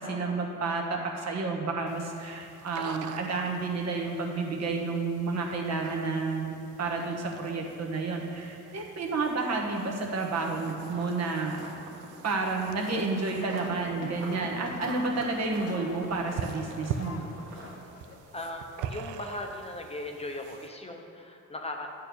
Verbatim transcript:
silang magpatatak sa iyo, baka mas um, agahan din nila yung pagbibigay ng mga kailangan na para dun sa proyekto na yon. Eh, may mga bahagi ba sa trabaho mo na parang nag-e-enjoy ka naman, ganyan? At ano ba talaga yung goal mo para sa business mo? Uh, yung bahagi na nag-e-enjoy ako is yung nakaka